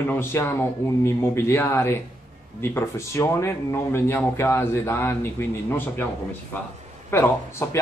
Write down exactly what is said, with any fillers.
Non siamo un immobiliare di professione, non vendiamo case da anni, quindi non sappiamo come si fa, però sappiamo